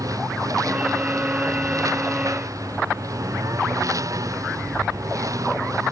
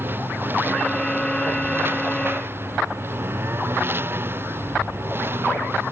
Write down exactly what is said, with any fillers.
(no speech)